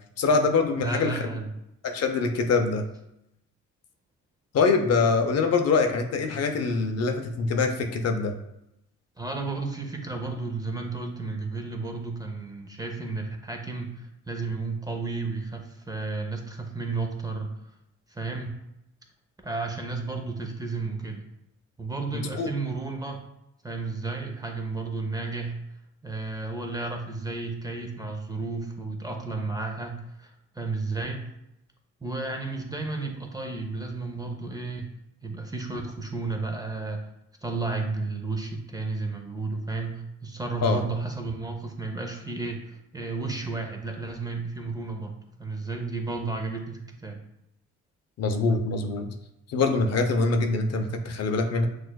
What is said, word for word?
بصراحة ده برضو من الحاجة اللي خلتني فعلا. أتشد للكتاب ده. طيب آه، قول لنا برضو رأيك، يعني أنت إيه الحاجات اللي لفتت انتباهك في الكتاب ده؟ اه انا برضو في فكرة برضو زي ما انت قلت، ماكيافيلي برضو كان شايف ان الحاكم لازم يكون قوي ويخاف، آه، الناس تخاف منه اكتر، فاهم؟ آه، عشان الناس برضو تلتزم وكده، وبرضو يبقى فيه مظبوط. المرونة. فاهم ازاي الحاكم برضو الناجح آه، هو اللي يعرف ازاي يتكيف مع الظروف ويتأقلم معاها. فاهم ازاي؟ ويعني مش دايما يبقى طيب، لازم برضو ايه، يبقى فيه شوية خشونة بقى، يطلع الوش التاني زي ما بيقولوا، فاهم؟ يتصرف برضو اه حسب الموقف، ما يبقاش فيه ايه، إيه، وش واحد، لا لازم يبقى فيه مرونة برضو. فاهم ازاي؟ دي برضو عجبتني في الكتاب. مظبوط مظبوط. في برضو من الحاجات المهمة جدا أنت محتاج تخلي بالك منها،